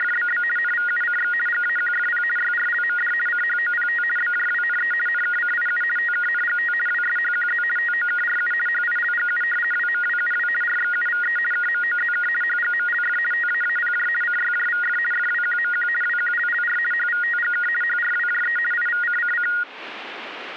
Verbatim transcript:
(no speech)